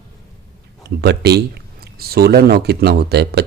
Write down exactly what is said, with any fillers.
बटे सोलह नौ कितना होता है